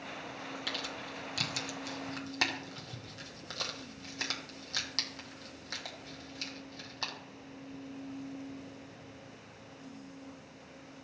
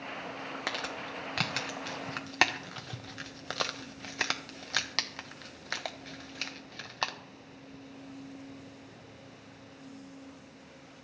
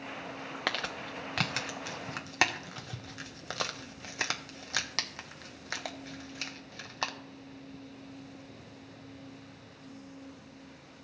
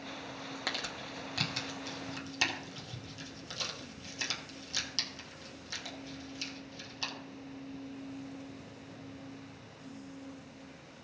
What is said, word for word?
(no speech)